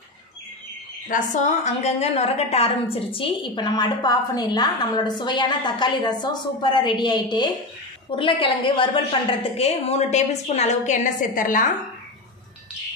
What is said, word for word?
ரசம் அங்கங்கே நுரகட்ட ஆரம்பிச்சிருச்சு. இப்போ நம்ம அடுப்பு ஆஃப் பண்ணிடலாம். நம்மளோட சுவையான தக்காளி ரசம் சூப்பராக ரெடி ஆகிட்டு. உருளைக்கிழங்கு வறுவல் பண்ணுறதுக்கு மூணு டேபிள் ஸ்பூன் அளவுக்கு எண்ணெய் சேர்த்துடலாம்.